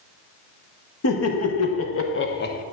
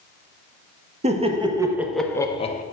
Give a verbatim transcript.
(no speech)